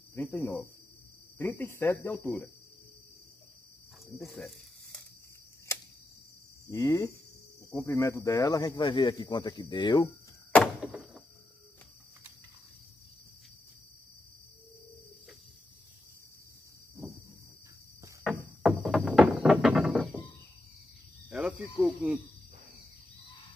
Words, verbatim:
trinta e nove. trinta e sete de altura. trinta e sete. E o comprimento dela, a gente vai ver aqui quanto é que deu. Ela ficou com